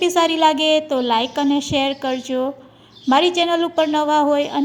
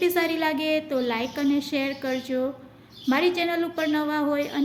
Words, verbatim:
સારી લાગે તો લાઈક અને શેર કરજો. મારી ચેનલ ઉપર નવા હોય અને